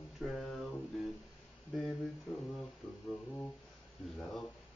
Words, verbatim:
drowned it, baby, throw up the rope, love